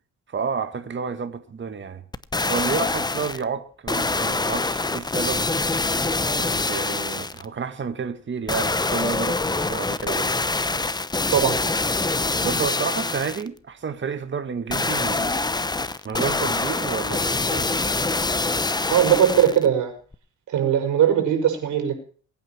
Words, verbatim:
فاه اعتقد اللي هو هيظبط الدنيا يعني، ولا يقدر يعك يعني. هو كان احسن من كده بكتير يعني، طبعا. بس هو الصراحه السنه دي احسن فريق في الدوري الانجليزي من غير تبديل هو تشيلسي. اه، ظبط كده كده يعني. المدرب الجديد ده اسمه ايه اللي